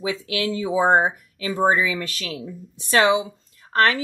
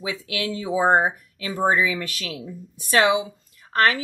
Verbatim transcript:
within your embroidery machine. So I'm